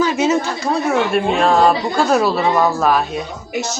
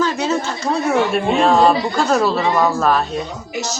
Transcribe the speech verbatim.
Benim takımı gördüm ya. Bu kadar olur vallahi.